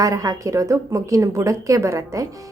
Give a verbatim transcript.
ದಾರ ಹಾಕಿರೋದು ಮೊಗ್ಗಿನ ಬುಡಕ್ಕೆ ಬರುತ್ತೆ.